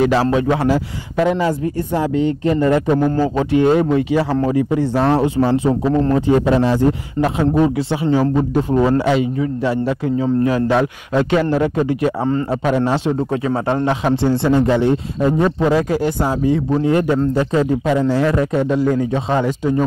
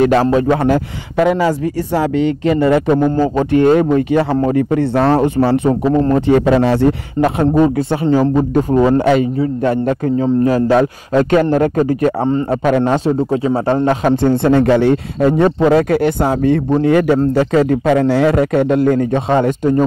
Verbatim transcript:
Dame Mbodj wax na parrainage bi instant bi kenn rek moom moo ko téye mooy ki nga xam moo di président Ousmane Sonko moom moo téye parrainage yi ndax nguur gi sax ñoom bu deful woon ay njuñ daaj nag ñoom ñooñ daal kenn rek du ci am parrainage du ko ci matal ndax xam seen Sénégal yi ñëpp rek instant bi bu ñu dem rek di parrainer rek dal leen di jox xaalis te ñoom